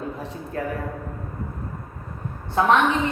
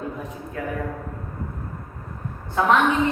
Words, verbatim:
परिभाषित किया गया। समांगी